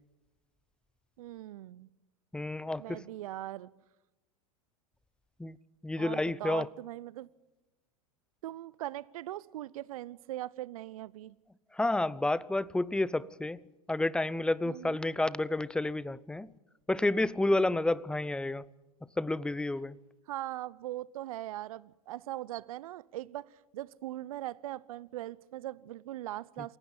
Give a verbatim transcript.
हम्म। हम्म मैं ऑफिस। भी यार। ये जो और लाइफ है। बताओ आज तुम्हारी मतलब तुम कनेक्टेड हो स्कूल के फ्रेंड से या फिर नहीं अभी? हाँ हाँ, बात बात होती है सबसे। अगर टाइम मिला तो साल हम्म। में एक आध बार कभी चले भी जाते हैं। पर फिर भी स्कूल वाला मजा अब कहाँ ही आएगा। अब सब लोग बिजी हो गए। हाँ वो तो है यार। अब ऐसा हो जाता है ना, एक बार जब स्कूल में रहते हैं अपन ट्वेल्थ में, जब बिल्कुल लास्ट लास्ट